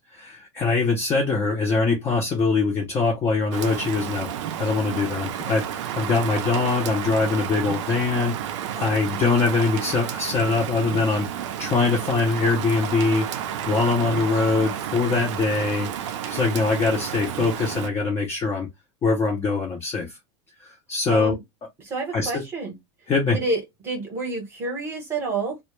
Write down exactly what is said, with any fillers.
And I even said to her, "Is there any possibility we could talk while you're on the road?" She goes, "No, I don't wanna do that. I've I've got my dog, I'm driving a big old van, I don't have anything set set up other than I'm trying to find an Airbnb while I'm on the road for that day." It's like, "No, I gotta stay focused, and I gotta make sure I'm wherever I'm going, I'm safe." So, Um, uh, so I have a I said question. "Hit me." Did it did were you curious at all?